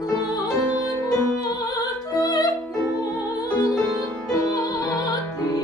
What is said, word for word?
(no speech)